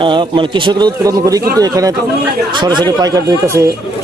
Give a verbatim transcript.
মানে কৃষকরা উৎপাদন করে কিন্তু এখানে সরাসরি পাইকারদের কাছে